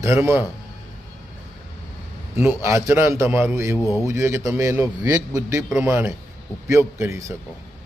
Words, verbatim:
ધર્મનું આચરણ તમારું એવું હોવું જોઈએ કે તમે એનો વિવેક બુદ્ધિ પ્રમાણે ઉપયોગ કરી શકો.